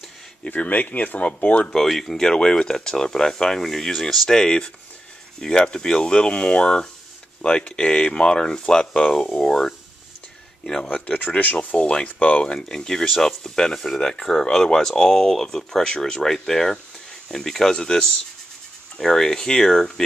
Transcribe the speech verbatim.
If you're making it from a board bow, you can get away with that tiller, but I find when you're using a stave, you have to be a little more like a modern flat bow or you know, a, a traditional full-length bow, and, and give yourself the benefit of that curve. Otherwise, all of the pressure is right there, and because of this area here being